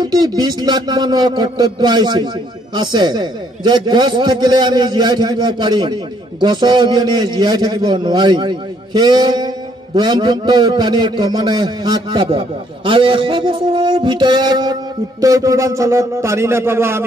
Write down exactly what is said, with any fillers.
বিশ লাখ মানৰ কৰ্তব্য আছে যে গছ থাকিলে আমি জীয়াই থাকিব পাৰিম, গছৰ অবিহনে জীয়াই থাকিব নোৱাৰি। সেই ব্ৰহ্মপুত্ৰৰ পানী ক্ৰমান্বয়ে হ্ৰাস পাব আৰু এশ বছৰৰ ভিতৰত উত্তৰ পূৰ্বাঞ্চলত পানী নাপাব। আমি